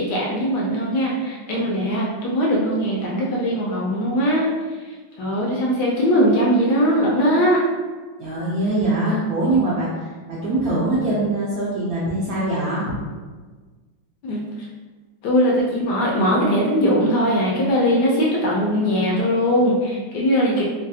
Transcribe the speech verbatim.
chạm với mình hơn ha. Ê mà nè, tôi mới được ngân hàng tặng cái vali màu hồng luôn á. Trời ơi, tôi săn sale chín mươi phần trăm vậy đó, lận đó. Trời ơi, ghê vậy. Ủa nhưng mà bà bà trúng thưởng ở trên ờ, show truyền hình hay sao vậy? Ừ. Tôi là tôi chỉ mở mở cái thẻ tín dụng thôi à, cái vali nó ship tới tận nhà tôi luôn. Kiểu như là